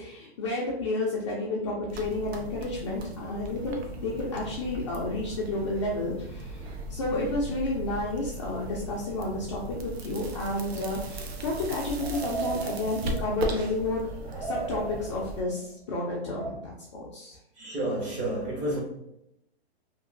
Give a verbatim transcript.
where the players, if they're given proper training and encouragement, uh, they, can, they can actually uh, reach the global level. So it was really nice uh, discussing on this topic with you, and uh, hope to catch you sometime again to cover many more subtopics of this broader term, that's sports. Sure, sure. It was